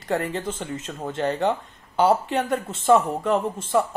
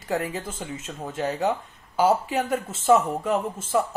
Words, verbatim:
करेंगे तो सोल्यूशन हो जाएगा। आपके अंदर गुस्सा होगा, वो गुस्सा